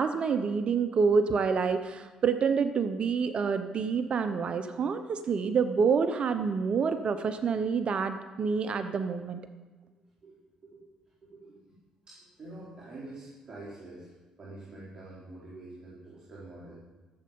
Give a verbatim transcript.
as my reading coach while I pretended to be uh, deep and wise. Honestly, the board had more professionally than me at the moment. You know, time is priceless. Punishment turned motivational poster model.